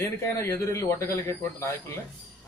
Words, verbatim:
దేనికైనా ఎదురెళ్ళి ఒడ్డగలిగేటువంటి నాయకుల్ని